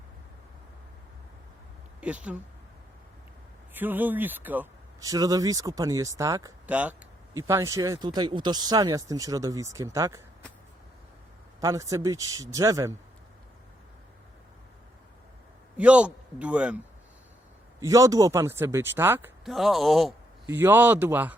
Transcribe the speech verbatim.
Jestem w środowisku. W środowisku pan jest, tak? Tak. I pan się tutaj utożsamia z tym środowiskiem, tak? Pan chce być drzewem. Jodłem. Jodło pan chce być, tak? Tak, o. Jodła.